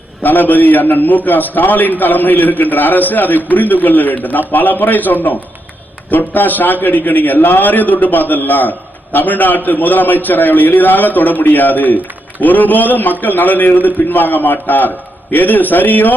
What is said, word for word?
தளபதி அண்ணன் மு க ஸ்டாலின் தலைமையில் இருக்கின்ற அரசு அதை புரிந்து கொள்ள வேண்டும். நான் பல முறை சொன்னோம், தொட்டா ஷாக் அடிக்க நீங்க எல்லாரையும் தொட்டு பார்த்துடலாம், தமிழ்நாட்டு முதலமைச்சரை எளிதாக தொட முடியாது, ஒருபோதும் மக்கள் நலனிலிருந்து பின்வாங்க மாட்டார். எது சரியோ